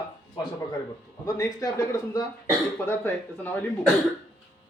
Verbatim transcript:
अशा प्रकारे बघतो. आता नेक्स्ट आहे आपल्याकडे समजा एक पदार्थ आहे, त्याचं नाव आहे लिंबू.